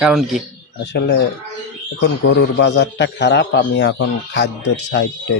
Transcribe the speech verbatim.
কারণ কি? আসলে এখন গরুর বাজারটা খারাপ, আমি এখন খাদ্যের সাইডটা